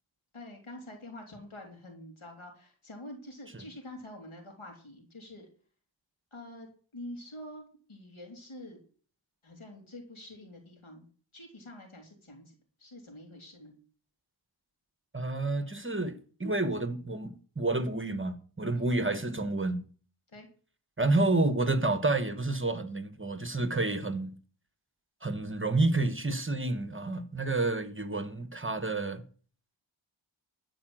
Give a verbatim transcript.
哎，刚才电话中断很糟糕，想问就是继是，续刚才我们那个话题，就是呃，你说语言是好像最不适应的地方，具体上来讲是讲是怎么一回事呢？呃，就是因为我的我我的母语嘛，我的母语还是中文，对，然后我的脑袋也不是说很灵活，就是可以很很容易可以去适应啊、那个语文它的